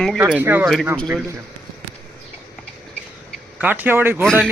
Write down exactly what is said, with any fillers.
મૂકી દે જરી કુછ કાઠિયાવાડી ઘોડા